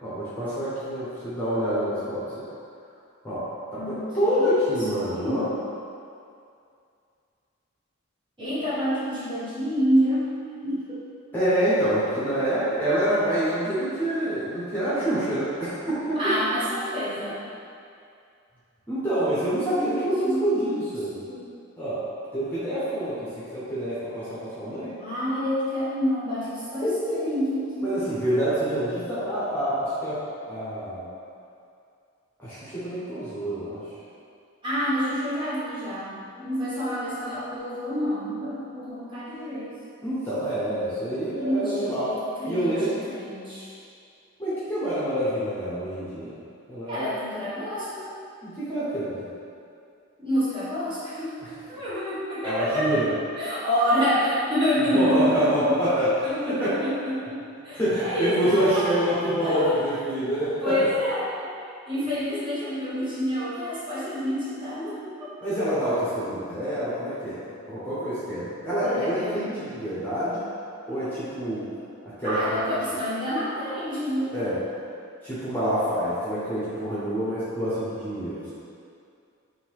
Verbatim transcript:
Ó, vou te passar aqui, ó, pra você dar uma olhada nas fotos aí. Ó, tá bonitona aqui, mano, ó. Sim. Eita, ela é vestida de índia. É, então, é que na época ela era mais índia do que, do que a Xuxa, né? Ah, com certeza. Então, mas eu não sabia que tinham sido escondido isso aí. Ó, tem um P D F-ão aqui. Se você quiser o P D F pra passar pra sua mãe. Ai, eu quero não. Baixa só esse link Mas aqui. assim, verdade seja dita, a, a- acho que a, a, a Xuxa também posou, eu acho. Ah, da Xuxa eu já vi já. Não foi só uma vez que ela posou, não. Ela posou um bocado de vez. Então, é, não, isso aí é normal. Gente, E eu crente, lembro. crente. Mas o que que a Mara Maravilha é hoje em dia? Ela é Ela. cantora gospel. O que que ela canta? Música gospel. Ah, jura? Ora. Bora, ora. É isso que Usou a ela chama como canta. arma de ofender, né? Pois é. Infelizmente, porque eu não tinha outra resposta pra me te dar, não. Mas ela dá o testemunho dela, como é que é? Qual, qual que é o esquema? Ela, ela é crente de verdade? Ou é tipo aquela Ah, que ela é só enganadente, né? é, tipo Malafaia, que ela é crente porra nenhuma, mas gosta de dinheiro só.